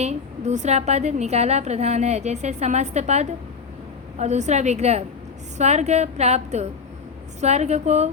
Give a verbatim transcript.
दूसरा पद निकाला प्रधान है, जैसे समस्त पद और दूसरा विग्रह। स्वर्ग प्राप्त, स्वर्ग को